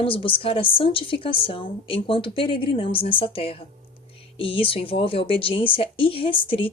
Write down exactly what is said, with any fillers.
Vamos buscar a santificação enquanto peregrinamos nessa terra. E isso envolve a obediência irrestrita